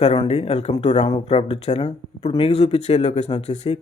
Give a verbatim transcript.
నమస్కారం అండి, welcome to Ramu property channel. ఇప్పుడు మీకు చూపించే లొకేషన్ వచ్చేసి